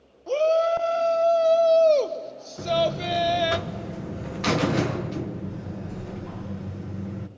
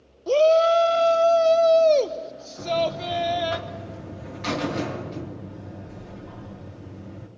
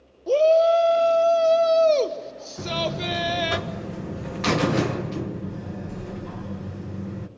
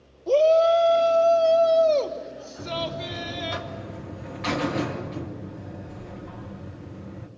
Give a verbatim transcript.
Woo! So big!